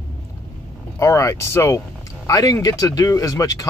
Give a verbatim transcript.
All right, so I didn't get to do as much content